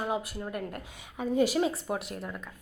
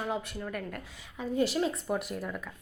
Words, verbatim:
ആ ഓപ്ഷൻ ഇവിടെ ഉണ്ട്. അതിനുശേഷം എക്സ്പോർട്ട് ചെയ്ത് കൊടുക്കാം.